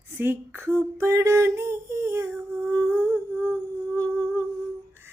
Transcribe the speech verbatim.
సిగ్గుపడనీయవు